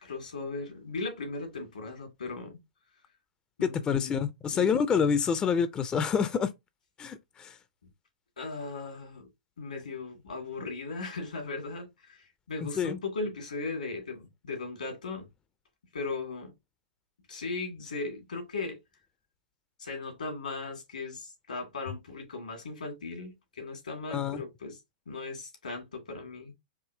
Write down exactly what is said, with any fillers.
Crossover. Vi la primera temporada, pero ¿Qué te mm, pareció? O sea, yo nunca lo vi, solo vi el crossover. ah, medio aburrida, la verdad. Me gustó un Sí, poco el episodio de, de, de Don Gato, pero sí, se, creo que se nota más que está para un público más infantil, que no está mal, ah, pero pues no es tanto para mí.